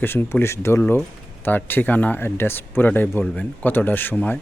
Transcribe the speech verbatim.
station police ধরলো, তার ঠিকানা অ্যাড্রেস পুরোটাই বলবেন, কতটার সময়